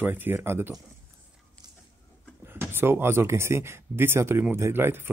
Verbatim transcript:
right here at the top. So as you can see, this is how to remove the headlight from